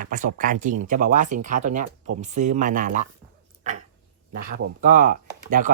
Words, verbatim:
ประสบการณ์จริงจะบอกว่าสินค้าตัวเนี้ยผมซื้อมานานละนะครับผมก็เดี๋ยวก่อน